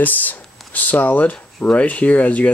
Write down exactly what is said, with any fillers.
this solid right here, as you guys